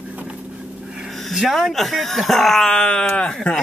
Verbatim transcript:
John Pitt.